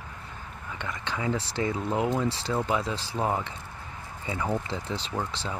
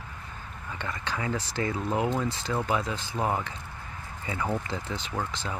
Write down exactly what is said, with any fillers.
I gotta kind of stay low and still by this log and hope that this works out.